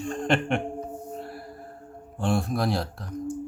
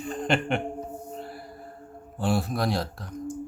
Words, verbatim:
어느 순간이었다.